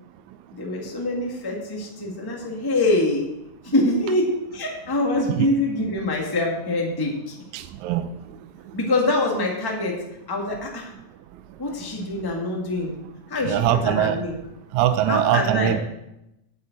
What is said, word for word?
There were so many fetish things, and I said, "Hey," I was busy giving myself headache Oh, because that was my target. I was like, ah, ah, "What is she doing? I'm not doing. How is yeah. she How better can than I? me? How can I? How How can can I?" I?